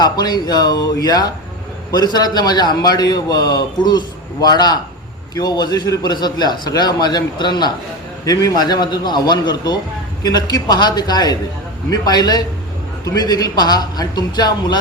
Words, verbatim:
आपण या परिसरातल्या माझ्या आंबाडी, कुडूस, वाडा किंवा वज्रेश्वरी परिसरातल्या सगळ्या माझ्या मित्रांना हे मी माझ्या माध्यमातून आव्हान करतो की नक्की पहा ते काय आहे ते. मी पाहिलं आहे, तुम्ही देखील पहा आणि तुमच्या मुला